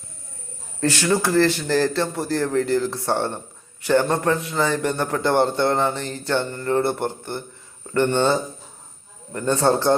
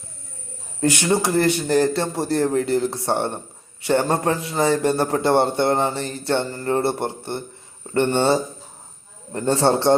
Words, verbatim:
വിഷ്ണു ക്രിയേഷന്റെ ഏറ്റവും പുതിയ വീഡിയോയിലേക്ക് സ്വാഗതം. ക്ഷേമ പെൻഷനുമായി ബന്ധപ്പെട്ട വാർത്തകളാണ് ഈ ചാനലിലൂടെ പുറത്തു വിടുന്നത്. പിന്നെ സർക്കാർ